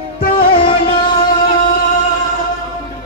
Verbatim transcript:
(no speech)